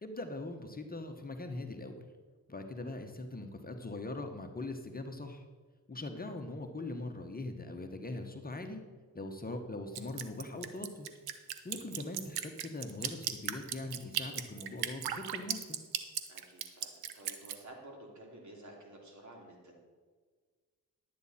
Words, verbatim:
ابدأ بألوان بسيطة في مكان هادي الأول، وبعد كده بقى استخدم مكافآت صغيرة مع كل استجابة صح، وشجعه إن هو كل مرة يهدى أو يتجاهل صوت عالي لو استمر لو استمر النباح أو التوتر. ممكن كمان تحتاج كده مدرب سلوكيات يعني يساعدك في الموضوع ده بخطة مناسبة. أكيد فعلا. طيب هو ساعات برضه الكلب بيزهق كده بسرعة من التدريب.